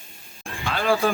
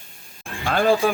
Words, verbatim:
હાલો તો